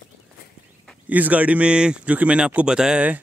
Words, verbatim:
इस गाड़ी में जो कि मैंने आपको बताया है